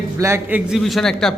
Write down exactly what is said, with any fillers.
black exhibition একটা